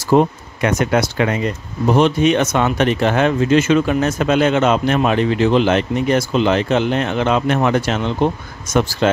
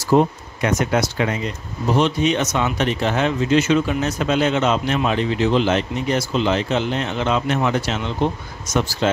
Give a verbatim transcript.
इसको कैसे टेस्ट करेंगे। बहुत ही आसान तरीका है। वीडियो शुरू करने से पहले अगर आपने हमारी वीडियो को लाइक नहीं किया, इसको लाइक कर लें। अगर आपने हमारे चैनल को सब्सक्राइब